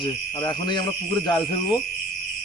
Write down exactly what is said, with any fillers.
আর এখন এই আমরা পুকুরে জাল ফেলবো।